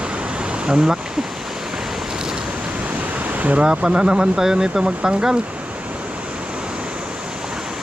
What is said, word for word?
Ang laki. Hirapan na naman tayo nito magtanggal.